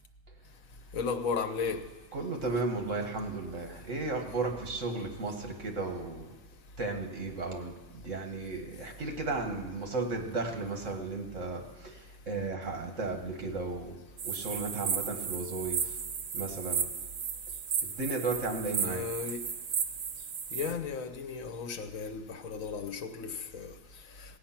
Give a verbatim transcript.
ايه الاخبار؟ عامل ايه؟ كله تمام والله الحمد لله. ايه اخبارك في الشغل في مصر كده وبتعمل ايه بقى و- يعني احكي لي كده عن مصادر الدخل مثلا اللي انت آه، حققتها قبل كده و- والشغلانات عامة في الوظائف مثلا. الدنيا دلوقتي عاملة ايه معاك؟ آه يعني اديني اهو شغال بحاول ادور على شغل في